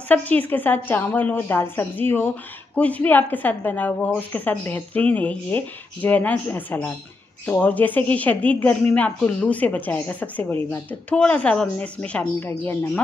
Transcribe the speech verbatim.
सब चीज़ के साथ, चावल हो, दाल सब्जी हो, कुछ भी आपके साथ बना हुआ हो, उसके साथ बेहतरीन है ये जो है ना सलाद। तो और जैसे कि शदीद गर्मी में आपको लू से बचाएगा, सबसे बड़ी बात। तो थोड़ा सा अब हमने इसमें शामिल कर दिया नमक।